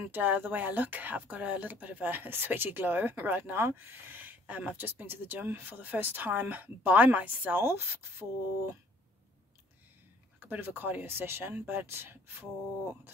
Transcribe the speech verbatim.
And uh, the way I look, I've got a little bit of a sweaty glow right now. Um, I've just been to the gym for the first time by myself for like a bit of a cardio session, but for the